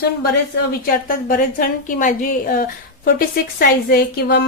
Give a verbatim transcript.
बरेच विचारतात बरेच जण की माझी फोर्टी सिक्स साईज आहे किंवा